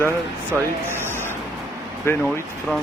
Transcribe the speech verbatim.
Said Benoit Fransız